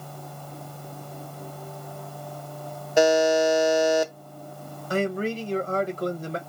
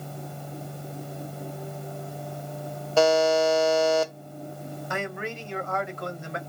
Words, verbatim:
I am reading your article in the